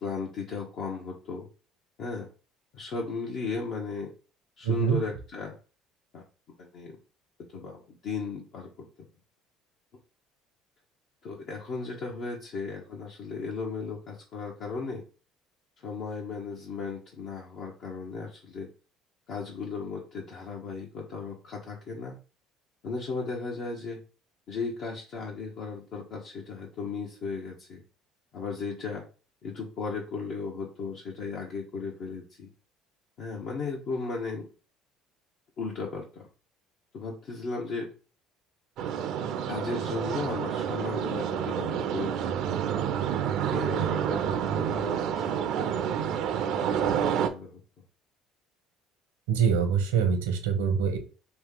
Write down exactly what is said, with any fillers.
ক্লান্তিটাও কম হতো। হ্যাঁ? সব মিলিয়ে মানে হু, হু। সুন্দর একটা আ মানে হয়তোবা দিন পার করতে পারি। তো এখন যেটা হয়েছে, এখন আসলে এলোমেলো কাজ করার কারণে, সময় ম্যানেজমেন্ট না হওয়ার কারণে আসলে কাজগুলোর মধ্যে ধারাবাহিকতা রক্ষা থাকে না। অনেক সময় দেখা যায় যে, যেই কাজটা আগে করার দরকার সেটা হয়তো মিস হয়ে গেছে। আবার যেইটা একটু পরে করলেও হতো সেটাই আগে করে ফেলেছি। হ্যাঁ? মানে এরকম মানে উল্টাপাল্টা। তো ভাবতেছিলাম যে কাজের জন্য আমার সময়গুলা কিভাবে প্রয়োজন মানে এগুলা যদি কোনোভাবে একটু বলতেন তাহলে ভালো হতো। জি, অবশ্যই আমি চেষ্টা করব এ